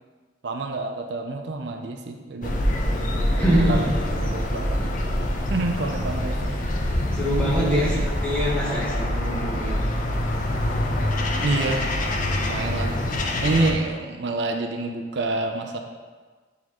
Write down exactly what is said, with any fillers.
lama nggak ketemu tuh sama dia sih udah seru banget ya sepertinya masa S M P. Iya ini malah jadi ngebuka masa